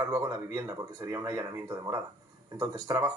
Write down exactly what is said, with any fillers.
luego en la vivienda, porque sería un allanamiento de morada. Entonces, trabajo